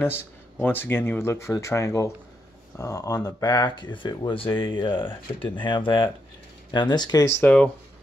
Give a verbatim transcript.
this. Once again, you would look for the triangle uh, on the back if it was a uh, if it didn't have that. Now in this case though,